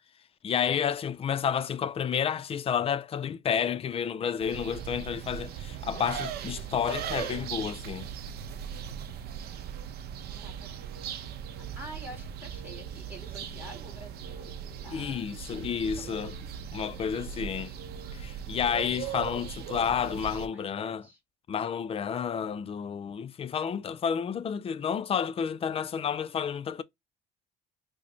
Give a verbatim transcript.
E aí, assim, começava assim com a primeira artista lá da época do Império que veio no Brasil e não gostou, então ele fazia a parte histórica é bem boa, assim. Ai, eu acho que tratei aqui. Eles odiaram o Brasil. Ah, Isso, isso. Uma coisa assim. E aí falam tipo, ah, do Marlon Brando, Marlon Brando, enfim, falam muita, falam muita coisa aqui, não só de coisa internacional, mas falam muita coisa.